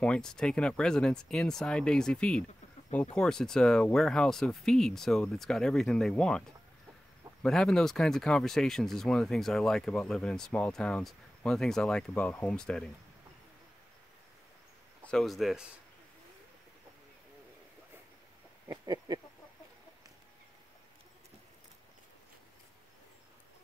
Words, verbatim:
points taken up residence inside Daisy Feed. Well, of course, it's a warehouse of feed, so it's got everything they want. But having those kinds of conversations is one of the things I like about living in small towns. One of the things I like about homesteading. So is this.